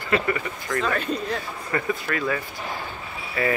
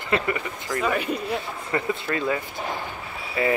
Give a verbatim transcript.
three Sorry, left. Yeah. Three left.